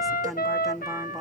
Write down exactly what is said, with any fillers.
Dunbar, Dunbar, and